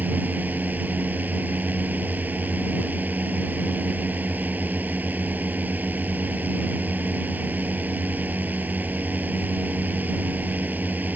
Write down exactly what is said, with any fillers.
(no speech)